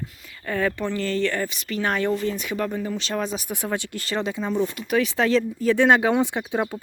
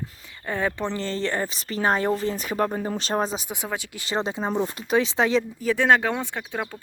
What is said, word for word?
po niej wspinają, więc chyba będę musiała zastosować jakiś środek na mrówki. To jest ta jedyna gałązka, która po